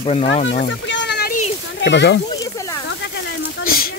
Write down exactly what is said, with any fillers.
Pues no, no. ¿Qué pasó?